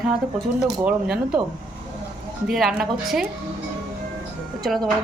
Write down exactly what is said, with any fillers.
এখানে তো প্রচণ্ড গরম জানো তো, দিয়ে রান্না করছে। তো চলো তোমাদের